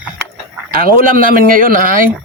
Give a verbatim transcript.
Ang ulam namin ngayon ay